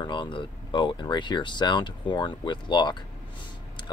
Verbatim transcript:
turn on the, oh, and right here, sound horn with lock.